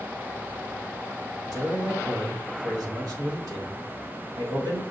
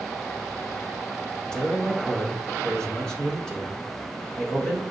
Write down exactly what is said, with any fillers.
During my quarter, there was much needed doing. I opened